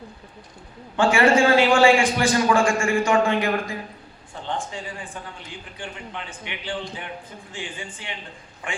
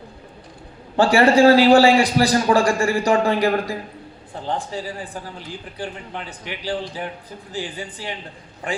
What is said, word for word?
ಮತ್ತೆ ಎರಡು ತಿಂಗಳು ನೀವೆಲ್ಲ ಹೆಂಗೆ explanation ಕೊಡಕತ್ತೀರಿ without knowing everything? Sir last year ಏನಾಯ್ತು ಸರ್, ನಮ್ಮಲ್ಲಿ ಈ ಪ್ರೊಕ್ಯೂರ್ಮೆಂಟ್ ಮಾಡಿ state level shift the agency and